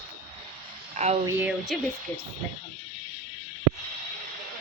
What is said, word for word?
ଆଉ ଇଏ ହେଉଛି ବିସ୍କିଟ୍ସ ଦେଖନ୍ତୁ।